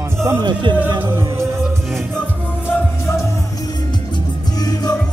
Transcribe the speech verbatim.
专门的见的见的。